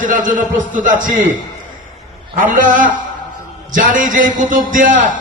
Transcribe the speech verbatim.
সেটার জন্য প্রস্তুত আছি। আমরা জানি যে কুতুবদিয়া